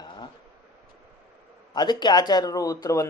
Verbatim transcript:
ಅದಕ್ಕೆ ಆಚಾರ್ಯರು ಉತ್ತರವನ್ನು